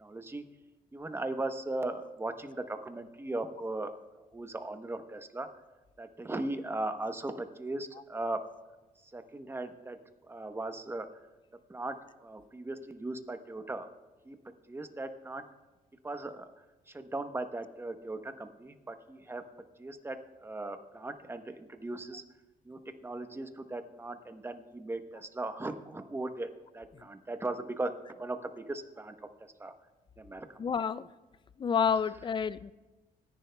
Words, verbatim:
technology. Even I was uh, watching the documentary of uh, who is the owner of Tesla, that he uh, also purchased uh, second hand that uh, was uh, the plant uh, previously used by Toyota. He purchased that plant. It was uh, shut down by that uh, Toyota company, but he have purchased that uh, plant and introduces new technologies to that plant, and then he made Tesla over that, that plant. That was because one of the biggest plant of Tesla in America. Wow. Wow. Uh,